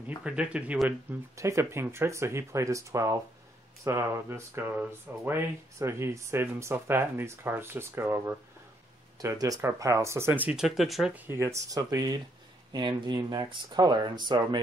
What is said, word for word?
He predicted he would take a pink trick, so he played his twelve. So this goes away, so he saved himself that, and these cards just go over to a discard pile. So since he took the trick, he gets to lead in the next color, and so maybe